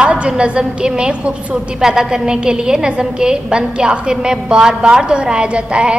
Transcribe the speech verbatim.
जो नज़म के में खूबसूरती पैदा करने के लिए नज़म के बंद के आखिर में बार बार दोहराया जाता है।